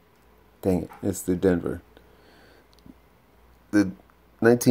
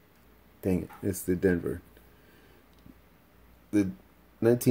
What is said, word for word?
Dang it, it's the Denver. The nineteen